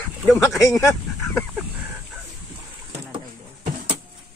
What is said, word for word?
Hindi makahinga.